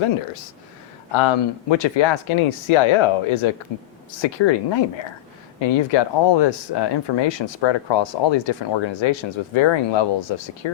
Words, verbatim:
vendors, um, which if you ask any C I O is a security nightmare. And you've got all this uh, information spread across all these different organizations with varying levels of security.